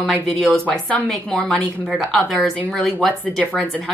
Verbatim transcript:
my videos, why some make more money compared to others, and really what's the difference and how